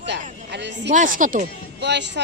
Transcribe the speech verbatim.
বয়স কত? বয়স